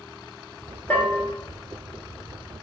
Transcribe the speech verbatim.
(no speech)